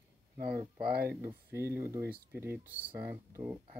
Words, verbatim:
Em nome do Pai, do Filho e do Espírito Santo. Amém.